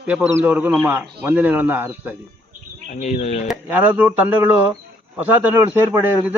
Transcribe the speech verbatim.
Paper ಹೊಂದೋವರೆಗೂ ನಮ್ಮ ವಂದನೆಗಳನ್ನು ಅರ್ಪಿಸ್ತಾ ಇದ್ದೀವಿ. ಹಂಗೆ ಇದು ಯಾರಾದರೂ ತಂಡಗಳು ಹೊಸ ತಂಡಗಳು ಸೇರ್ಪಡೆ